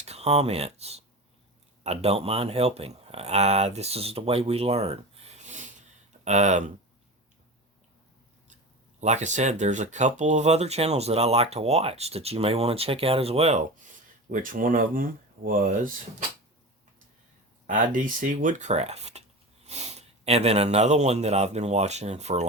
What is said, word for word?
comments. I don't mind helping. I, this is the way we learn. Um, like I said, there's a couple of other channels that I like to watch that you may want to check out as well. Which one of them was I D C Woodcraft. And then another one that I've been watching for a